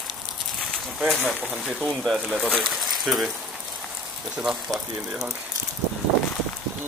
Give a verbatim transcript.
No pehmeät, kunhan siinä tuntee silleen tosi hyvin. Ja se nappaa kiinni johonkin. Mm.